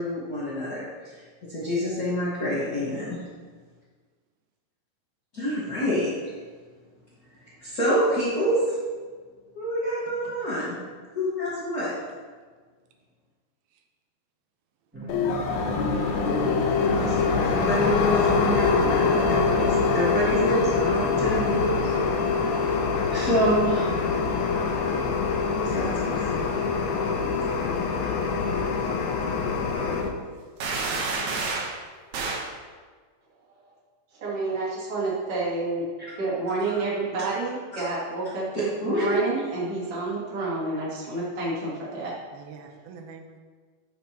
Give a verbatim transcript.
one another. It's in Jesus' name I pray. Amen. All right. So, peoples, what we got going on? Who has what? So, Charmaine, I just want to say good morning, everybody. God woke up this morning and he's on the throne, and I just want to thank him for that. Yes, in the name of